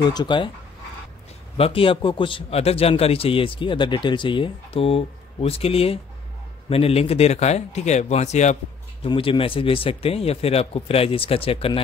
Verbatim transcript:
हो चुका है। बाकी आपको कुछ अदर जानकारी चाहिए, इसकी अदर डिटेल चाहिए, तो उसके लिए मैंने लिंक दे रखा है, ठीक है। वहाँ से आप जो मुझे मैसेज भेज सकते हैं, या फिर आपको प्राइस इसका चेक करना है